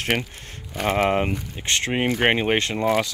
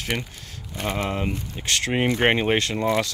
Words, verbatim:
Um, extreme granulation loss